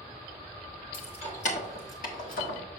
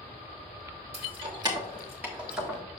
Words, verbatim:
(no speech)